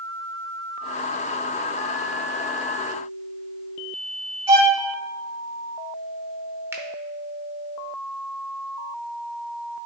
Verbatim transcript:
(no speech)